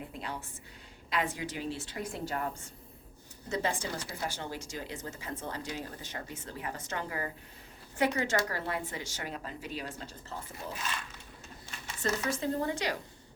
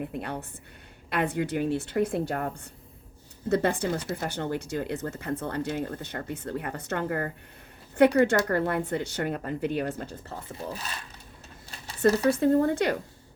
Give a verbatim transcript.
anything else, as you're doing these tracing jobs, the best and most professional way to do it is with a pencil. I'm doing it with a Sharpie so that we have a stronger, thicker, darker line so that it's showing up on video as much as possible. So the first thing we want to do